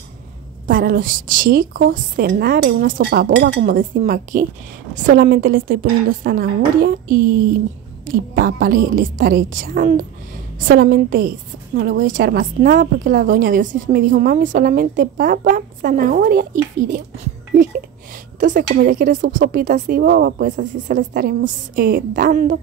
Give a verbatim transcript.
Para los chicos, cenar es una sopa boba, como decimos aquí. Solamente le estoy poniendo zanahoria y, y papa le, le estaré echando. Solamente eso. No le voy a echar más nada porque la doña Diosis me dijo, mami, solamente papa, zanahoria y fideo. Entonces, como ella quiere su sopita así boba, pues así se la estaremos eh, dando.